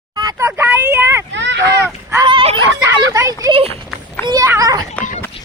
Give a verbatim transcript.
આ તો ગાઈ યાર તો આ ચાલુ થઈ ગઈ યાર